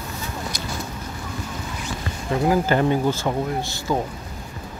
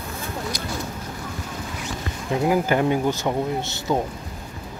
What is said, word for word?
여기는 대한민국 서울 수도